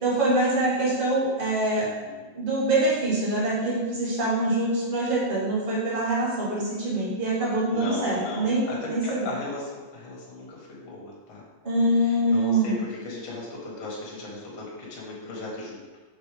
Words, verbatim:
Então foi mais a questão, eh, do benefício, né, daquilo que vocês estavam juntos projetando, não foi pela relação, pelo sentimento, e acabou não dando Não, certo, não. nem Até nem porque a segundo. relação a relação nunca foi boa, tá. Eu não sei Hum. por que que a gente arrastou tanto, eu acho que a gente arrastou tanto porque tinha muito projeto junto.